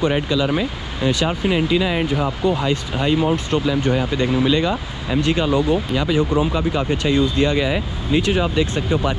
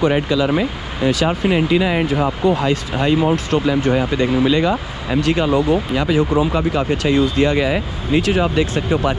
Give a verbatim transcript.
Red colour में shark fin antenna and जो है आपको high high mount stop lamp जो है यहाँ पे देखने को मिलेगा। एमजी का लोगो, यहाँ पे जो क्रोम का भी काफ़ी अच्छा यूज़ दिया गया है। नीचे जो आप देख सकते हो